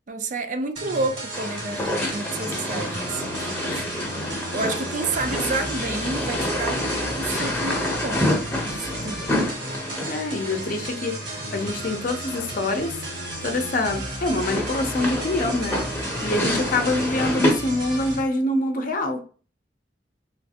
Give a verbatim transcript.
Nossa, é, é muito louco o poder das redes sociais, assim. Eu acho que quem sabe usar bem vai tirar um fruto muito bom disso tudo. É, e o triste é que a gente tem todas as histórias, toda essa. É uma manipulação de opinião, né? E a gente acaba vivendo nesse mundo ao invés de no mundo real.